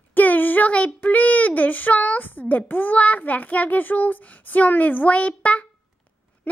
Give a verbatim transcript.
que j'aurais plus de chance de pouvoir faire quelque chose si on me voyait pas.